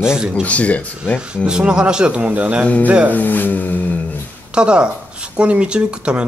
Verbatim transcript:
ね、不自然ですよね、うん、その話だと思うんだよね。でただそこに導くため